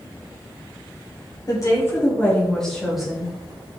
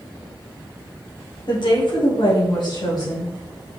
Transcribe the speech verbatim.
The day for the wedding was chosen,